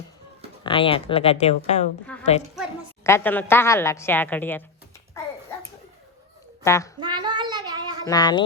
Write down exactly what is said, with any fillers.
અહીંયા લગા દેવું કા ઉપર કા તમે તા હાલ લાગશે આ ઘડિયાળ તા નાની